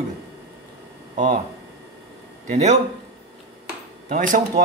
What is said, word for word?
Ó, entendeu? Então esse é um toque.